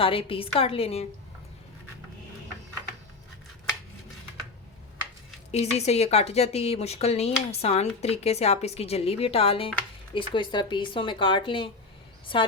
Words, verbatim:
सारे पीस काट लेने हैं। इजी से ये कट जाती है, मुश्किल नहीं है, आसान तरीके से आप इसकी जल्ली भी हटा लें। इसको इस तरह पीसों में काट लें।